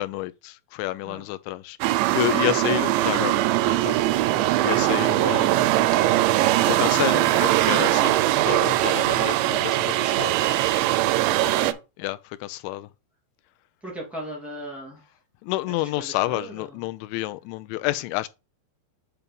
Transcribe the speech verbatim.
a noite, que foi há mil anos atrás. Que ia sair. Ia sair. Não, sério. Yeah, foi cancelada. Porquê? Por causa da. Não, não, não sabes, não, não, deviam, não deviam. É assim, acho